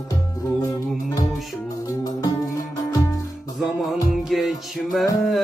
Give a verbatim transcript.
Kurmuşum zaman geçmez.